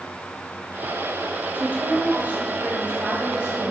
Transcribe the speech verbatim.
Cultura é arte, para mostrar e expor.